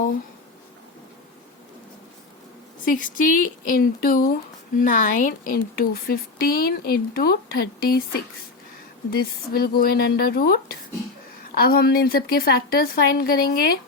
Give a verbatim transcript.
sixty into nine into fifteen into thirty-six. This will go in under root. अब हमने इन सब के factors find करेंगे.